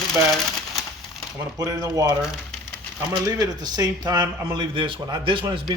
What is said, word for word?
bag. I'm gonna put it in the water. I'm gonna leave it at the same time. I'm gonna leave this one. I, this one has been